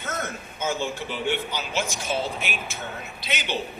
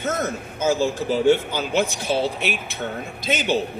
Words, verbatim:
turn our locomotive on what's called a turntable.